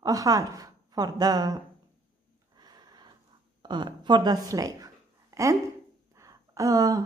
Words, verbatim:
a half for the uh, for the sleeve, and uh,